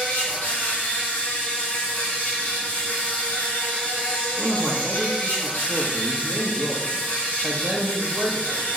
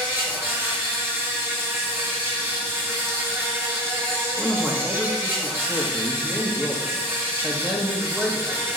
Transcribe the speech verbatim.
One of my editing shorts is New York, a German website.